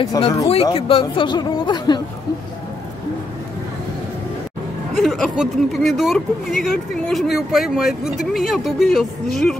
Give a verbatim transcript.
Сожрут, на двойке, да, да сожрут. Охота на помидорку, мы никак не можем ее поймать. Вот ты меня только сейчас жирно.